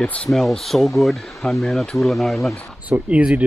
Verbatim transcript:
It smells so good on Manitoulin Island. So easy to